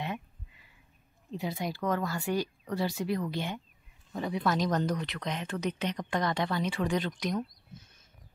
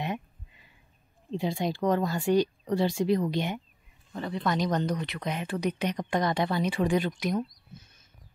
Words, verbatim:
है इधर साइड को, और वहाँ से उधर से भी हो गया है और अभी पानी बंद हो चुका है। तो देखते हैं कब तक आता है पानी, थोड़ी देर रुकती हूँ।